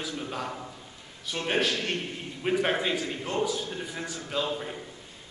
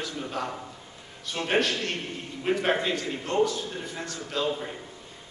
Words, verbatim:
prism of battle. So eventually he, he wins back things and he goes to the defense of Belgrade.